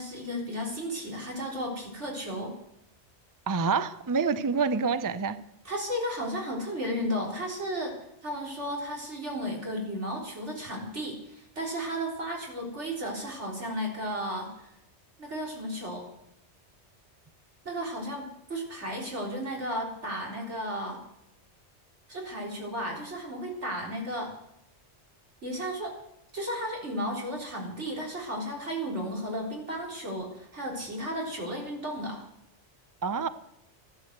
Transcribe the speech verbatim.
是一个比较新奇的，它叫做匹克球。啊，没有听过，你跟我讲一下。它是一个好像很特别的运动，它是他们说它是用了一个羽毛球的场地，但是它的发球的规则是好像那个那个叫什么球？那个好像不是排球，就那个打那个是排球吧？就是他们会打那个，也像说就是它是羽毛球的场地，但是好像它又融合了乒乓球还有其他的球类运动的。啊，